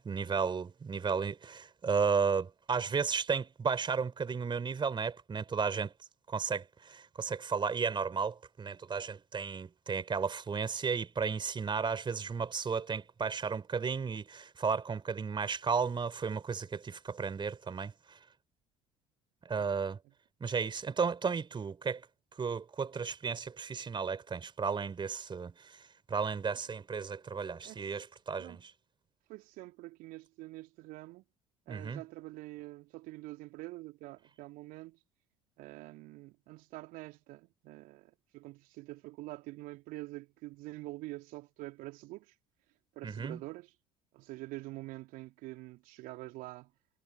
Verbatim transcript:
Nível, nível, uh, às vezes tenho que baixar um bocadinho o meu nível, não é? Porque nem toda a gente consegue, consegue falar, e é normal, porque nem toda a gente tem, tem aquela fluência, e para ensinar, às vezes uma pessoa tem que baixar um bocadinho e falar com um bocadinho mais calma. Foi uma coisa que eu tive que aprender também. Uh, mas é isso. Então, então e tu? O que é que, que, que outra experiência profissional é que tens para além desse, para além dessa empresa que trabalhaste e as Pronto, portagens? foi sempre aqui neste, neste ramo. Ah, já Uhum, trabalhei, ah, só tive em duas empresas até, a- até ao momento. Ahm, antes de estar nesta, ah, foi quando fiz a faculdade, tive numa empresa que desenvolvia software para seguros, para uhum, seguradoras. Ou seja, desde o momento em que hum, tu chegavas lá